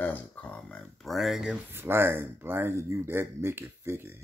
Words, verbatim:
That's a car, man. Bringing flame. Bringing you that Mickey Ficky.